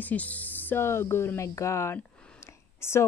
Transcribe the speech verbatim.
This is so good, oh my god. So